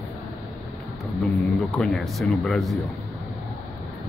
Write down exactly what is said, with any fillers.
Todo mundo conhece no Brasil.